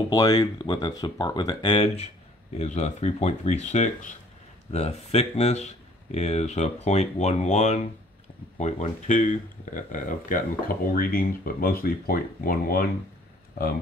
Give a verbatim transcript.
blade, with that's the part with the edge, is uh, three point three six. The thickness is uh, zero point one one, zero point one two. I've gotten a couple readings, but mostly zero point one one. Um,